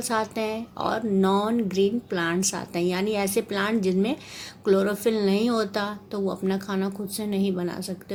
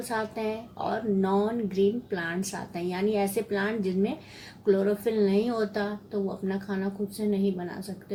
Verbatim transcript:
आते हैं और नॉन ग्रीन प्लांट्स आते हैं, यानी ऐसे प्लांट जिनमें क्लोरोफिल नहीं होता तो वो अपना खाना खुद से नहीं बना सकते।